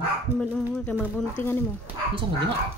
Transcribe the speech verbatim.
Bener kayak bunting ani mo. Unsa man dina?